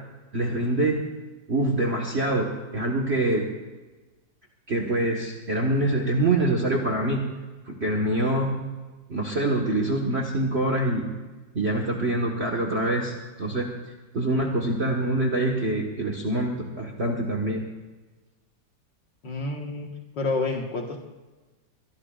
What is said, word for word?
les rinde, uf, demasiado. Es algo que, que pues era muy neces- es muy necesario para mí, porque el mío, no sé, lo utilizo unas cinco horas y, y ya me está pidiendo carga otra vez. Entonces, entonces son unas cositas, unos detalles que, que le suman bastante también. Mm, pero ven, ¿cuántos